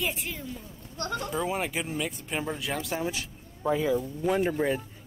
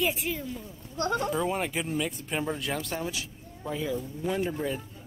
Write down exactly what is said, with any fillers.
Get you, Mom. Ever want a good mix of peanut butter jam sandwich? Right here, Wonder Bread.